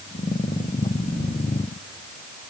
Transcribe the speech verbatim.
(no speech)